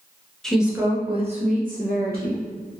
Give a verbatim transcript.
She spoke with sweet severity.